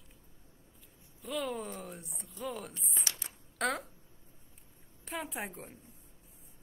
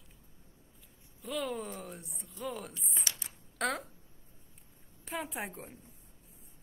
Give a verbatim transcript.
Rose, rose. Un pentagone.